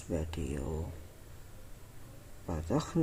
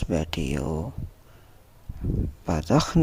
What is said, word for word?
video pada